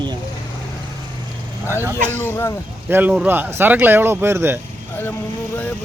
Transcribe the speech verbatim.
எழுநூறுவா எழுநூறுவா சரக்குல எவ்வளோ போயிருது? முந்நூறுரூவாயே